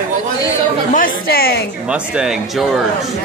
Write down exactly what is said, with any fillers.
Mustang. Mustang, George.